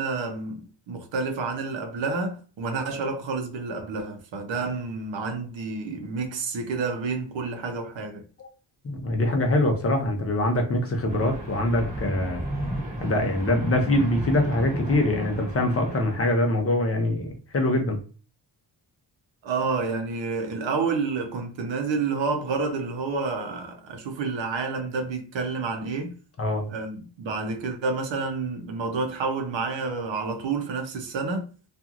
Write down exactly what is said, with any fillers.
مختلفة عن اللي قبلها وملهاش علاقة خالص باللي قبلها، فده م- عندي ميكس كده بين كل حاجة وحاجة. دي حاجة حلوة بصراحة، انت بيبقى عندك ميكس خبرات وعندك آه، ده يعني ده ده في بيفيدك في حاجات كتير، يعني انت بتفهم في اكتر من حاجة، ده الموضوع يعني حلو جدا. اه يعني الأول كنت نازل اللي هو بغرض اللي هو أشوف العالم ده بيتكلم عن إيه. اه. آه، بعد كده مثلا الموضوع اتحول معايا على طول في نفس السنة.